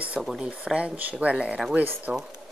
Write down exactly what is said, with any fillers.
Con il French, quello era questo?